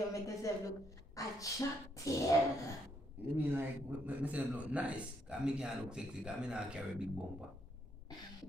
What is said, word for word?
make yourself look attractive. You mean like, make myself look nice? I mean, can't look sexy because I mean I carry a big bumper.